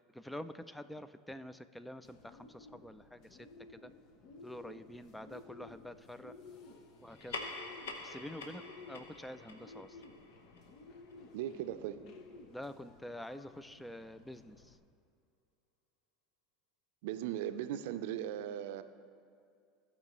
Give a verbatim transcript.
لكن في الأول ما كانش حد يعرف التاني، مثلا كان لها مثلا بتاع خمسة أصحاب ولا حاجة، ستة كده دول قريبين، بعدها كل واحد بقى اتفرق وهكذا. بس بيني وبينك أنا ما كنتش عايز هندسة أصلا. ليه كده طيب؟ ده كنت عايز أخش بيزنس. بيزنس اند